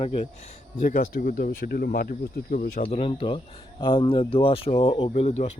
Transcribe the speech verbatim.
আপনাকে যে কাজটি করতে হবে সেটি হলো মাটি প্রস্তুত করবে সাধারণত দোআঁশ ও বেলে দোআঁশ